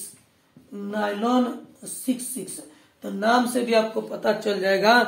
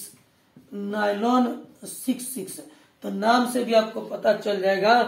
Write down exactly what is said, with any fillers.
Nylon six six. तो नाम से भी आपको पता चल जाएगा